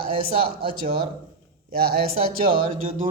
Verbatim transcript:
ऐसा अचर या ऐसा चर जो दोनों